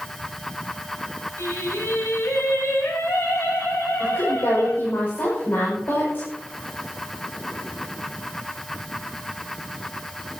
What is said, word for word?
I couldn't go with you myself, man, but